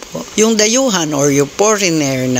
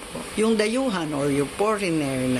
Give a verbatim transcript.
Yung dayuhan or yung foreigner na